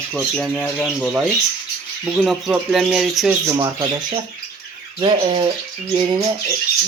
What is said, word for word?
problemlerden dolayı. Bugün o problemleri çözdüm arkadaşlar. Ve e, yerine